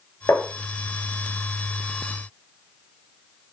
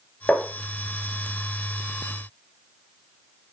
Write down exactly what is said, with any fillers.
(no speech)